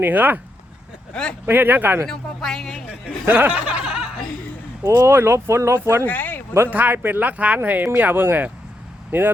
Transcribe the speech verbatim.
นี่เหรอไปเฮ็ดยังกันน้องก็ไปไงโอ้ยลบฝนลบฝนเบิ่งทายเป็นหลักฐานให้เมียเบิ่งไง